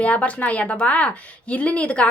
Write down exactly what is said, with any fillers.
వ్యాపర్సిన ఎదవా ఇల్లు నీది కా